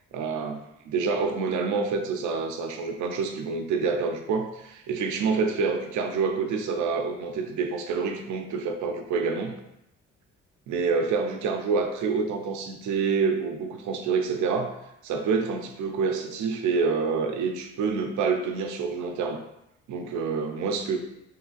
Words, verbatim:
Euh, déjà, hormonalement, en fait, ça, ça a changé plein de choses qui vont t'aider à perdre du poids. Effectivement, en fait, faire du cardio à côté, ça va augmenter tes dépenses caloriques, donc te faire perdre du poids également. Mais euh, faire du cardio à très haute intensité, pour beaucoup transpirer, et cetera, ça peut être un petit peu coercitif et, euh, et tu peux ne pas le tenir sur du long terme. Donc, euh, moi, ce que